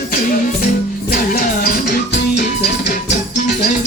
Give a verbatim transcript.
(no speech)